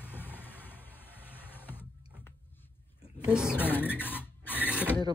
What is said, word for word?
This one is a little